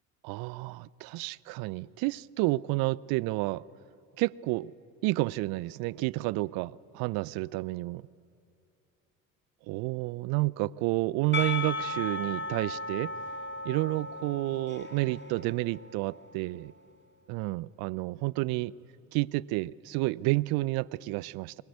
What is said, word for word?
ああ、確かに。テストを行うっていうのは、結構いいかもしれないですね。聞いたかどうか判断するためにも。おお、なんかこう、オンライン学習に対して、いろいろこう、メリット、デメリットあって、うん、あの、ほんとに聞いてて、すごい勉強になった気がしました。